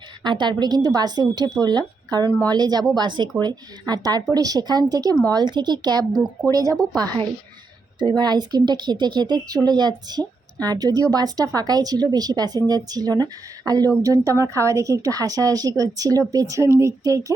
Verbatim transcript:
আর তারপরে কিন্তু বাসে উঠে পড়লাম, কারণ মলে যাব বাসে করে। আর তারপরে সেখান থেকে মল থেকে ক্যাব বুক করে যাব পাহাড়ে। তো এবার আইসক্রিমটা খেতে খেতে চলে যাচ্ছি। আর যদিও বাসটা ফাঁকাই ছিল, বেশি প্যাসেঞ্জার ছিল না। আর লোকজন তো আমার খাওয়া দেখে একটু হাসাহাসি করছিল পেছন দিক থেকে।